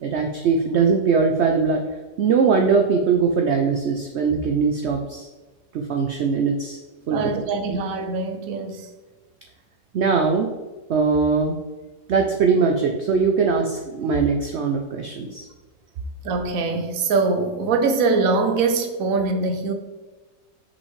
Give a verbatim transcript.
It actually, if it doesn't purify the blood, no wonder people go for dialysis when the kidney stops to function in its full Uh, it's capacity. very hard, right? Yes. Now, uh, that's pretty much it. So you can ask my next round of questions. Okay, so what is the longest pond in the human?